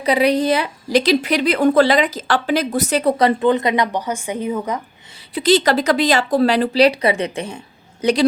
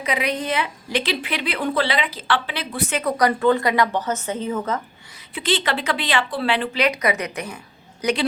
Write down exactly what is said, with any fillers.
कर रही है, लेकिन फिर भी उनको लग रहा है कि अपने गुस्से को कंट्रोल करना बहुत सही होगा, क्योंकि कभी कभी आपको मैनिपुलेट कर देते हैं। लेकिन